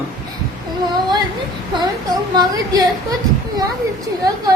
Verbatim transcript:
মামাকে জিজ্ঞেস করছি মাকে ছিল